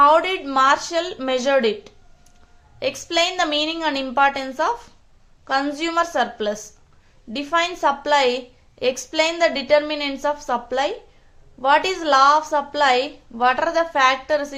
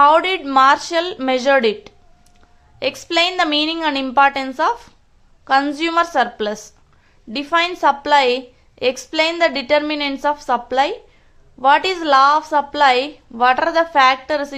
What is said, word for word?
How did Marshall measured it? Explain the meaning and importance of consumer surplus. Define supply. Explain the determinants of supply. What is law of supply? What are the factors